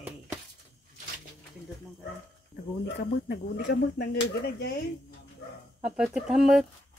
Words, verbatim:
Eh. Pindot lang ka. Naguni kamot, naguni kamot, nanggagana dyan. Apa kita mut?